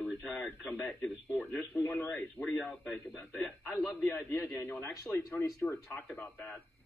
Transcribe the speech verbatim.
retired, come back to the sport just for one race. What do y'all think about that? Yeah, I love the idea, Daniel. And actually, Tony Stewart talked about that